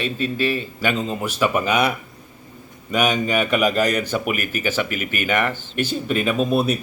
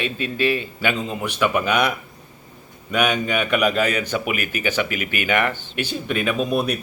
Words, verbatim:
Intindi, nangungumusta pa nga ng uh, kalagayan sa politika sa Pilipinas. Eh siyempre, namumonitor